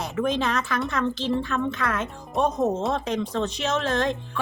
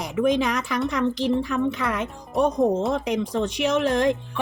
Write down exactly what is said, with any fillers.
ด้วยนะทั้งทำกินทำขายโอ้โหเต็มโซเชียลเลย